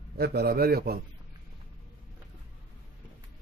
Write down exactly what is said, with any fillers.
Hep beraber yapalım.